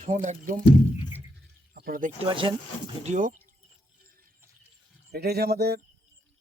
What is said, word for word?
এখন একদম আপনারা দেখতে পাচ্ছেন ভিডিও, এটাই যে আমাদের